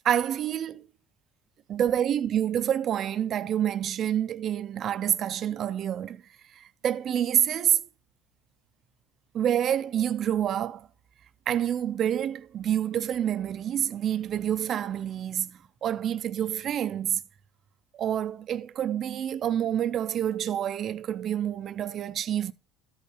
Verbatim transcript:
I feel the very beautiful point that you mentioned in our discussion earlier, that places where you grow up and you build beautiful memories, be it with your families or be it with your friends, or it could be a moment of your joy, it could be a moment of your achievement.